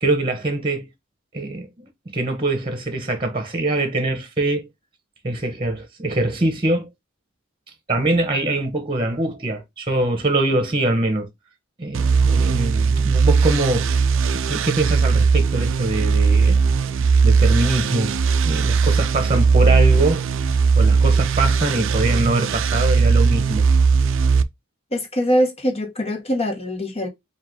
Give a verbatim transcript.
Creo que la gente eh, que no puede ejercer esa capacidad de tener fe, ese ejer ejercicio, también hay, hay un poco de angustia. Yo, yo lo vivo así al menos. Eh, ¿Vos cómo, qué pensás al respecto de esto de, de determinismo? Eh, las cosas pasan por algo, o las cosas pasan y podrían no haber pasado, era lo mismo. Es que sabes que yo creo que la religión